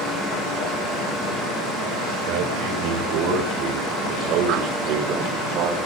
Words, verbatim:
nineteen New York, always